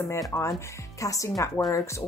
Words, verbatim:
submit on casting networks